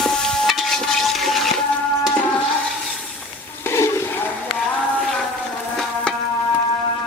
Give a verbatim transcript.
(no speech)